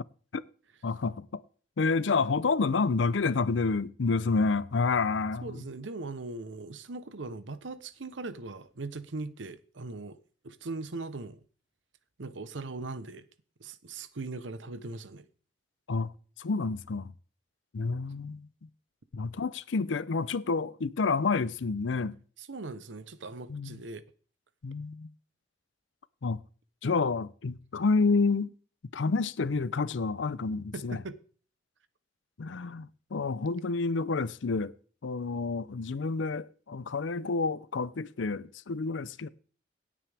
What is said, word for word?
えー、じゃあ、ほとんどナンだけで食べてるんですね。えー、そうですね。でも、あの、下の子とか、あの、バターチキンカレーとかめっちゃ気に入って、あの、普通にその後も、なんかお皿をなんで、す、すくいながら食べてましたね。あ、そうなんですか。えー、バターチキンって、もうちょっと言ったら甘いですもんね。そうなんですね。ちょっと甘うん、口で。うん、あ、じゃあ、一回試してみる価値はあるかもですね。あ、本当にインドカレー好きで、あの、自分であのカレー粉を買ってきて作るぐらい好き。